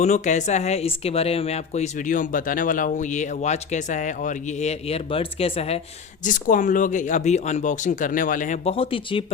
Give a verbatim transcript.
दोनों कैसा है इसके बारे में मैं आपको इस वीडियो में बताने वाला हूँ। ये वॉच कैसा है और ये ईयरबड्स कैसा है, जिसको हम लोग अभी अनबॉक्सिंग करने वाले हैं। बहुत ही चीप